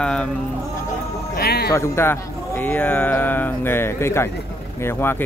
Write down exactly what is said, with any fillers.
cho chúng ta cái uh, nghề cây cảnh, nghề hoa cây